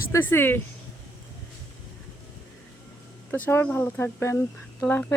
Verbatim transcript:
আসতেছি। তো সবাই ভালো থাকবেন। আল্লাহ হাফেজ।